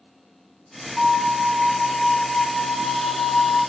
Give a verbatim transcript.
(no speech)